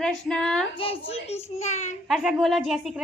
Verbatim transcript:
કૃષ્ણ જય શ્રી કૃષ્ણ હર્ષદ બોલો જય શ્રી કૃષ્ણ